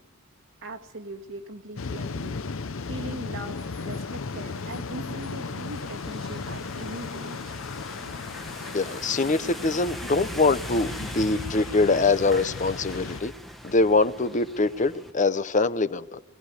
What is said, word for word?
Absolutely, I completely agree. Feeling loved, respected, and included is essential for any human. Yeah, senior citizens don't want to be treated as a responsibility. They want to be treated as a family member.